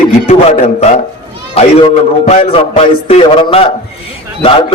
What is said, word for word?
గిట్టుబాటు ఎంత? ఐదు వందల రూపాయలు సంపాదిస్తే ఎవరన్నా దాంట్లో